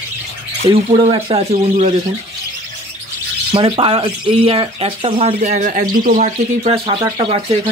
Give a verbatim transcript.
এই উপরেও একটা আছে বন্ধুরা, দেখুন মানে এই একটা ভাট এক দুটো ভাট থেকেই প্রায় সাত আটটা বাচ্চা এখানে